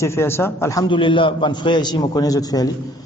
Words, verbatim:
J'ai fait ça. Alhamdulillah, ban frère ici me connaît, je te fais aller.